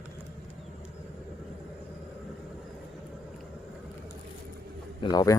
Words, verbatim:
เดี๋ยวเราไป